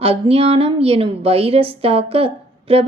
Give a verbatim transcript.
அஞ்ஞானம் எனும் வைரஸ் தாக்க